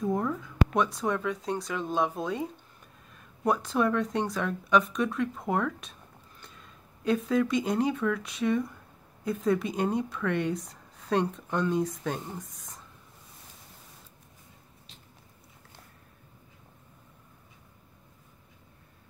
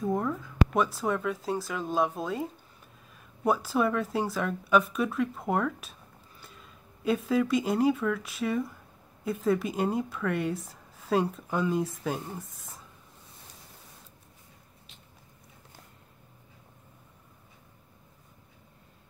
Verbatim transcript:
Or whatsoever things are lovely, whatsoever things are of good report, if there be any virtue, if there be any praise, think on these things.